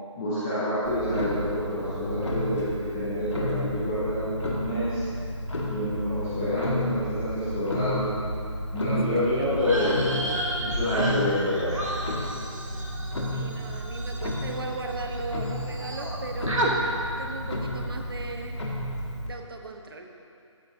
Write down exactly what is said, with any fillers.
buscar rápido salir de lo que pasó antes de que tenía que regalar mi prueba en un mes y como esperando que no estás explotado. No, yo vino por una serie de cosas. A mí me cuesta igual guardarlo los regalos, pero tengo un poquito más de, de autocontrol.